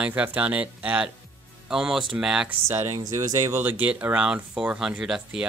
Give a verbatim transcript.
Minecraft on it at almost max settings. It was able to get around four hundred F P S.